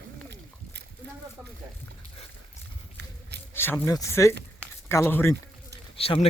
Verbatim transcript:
সামনে হচ্ছে কালো হরিণ, সামনে